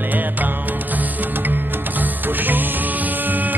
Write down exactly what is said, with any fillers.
列岛。